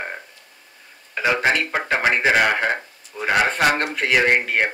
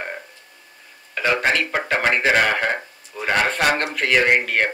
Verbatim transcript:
அதாவது தனிப்பட்ட மனிதராக ஒரு அரசாங்கம் செய்ய வேண்டிய